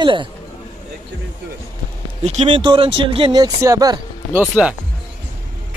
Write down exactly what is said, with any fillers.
ikki ming to'rtinchi yilgi Nexia bir do'stlar.